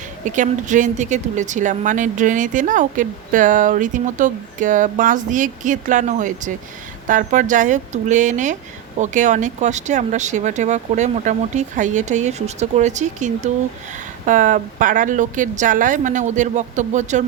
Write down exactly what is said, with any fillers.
একে আমরা ড্রেন থেকে তুলেছিলাম, মানে ড্রেনেতে না ওকে রীতিমতো বাঁশ দিয়ে গেঁথলানো হয়েছে। তারপর যাই হোক তুলে এনে ওকে অনেক কষ্টে আমরা সেবা টেবা করে মোটামুটি খাইয়ে টাইয়ে সুস্থ করেছি। কিন্তু পাড়ার লোকের জ্বালায়, মানে ওদের বক্তব্য হচ্ছে ওর